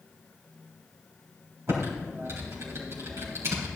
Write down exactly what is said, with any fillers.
(no speech)